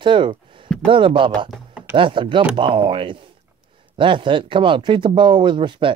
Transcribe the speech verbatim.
too. Don't it, Bubba? That's a good boy. That's it. Come on, treat the boa with respect.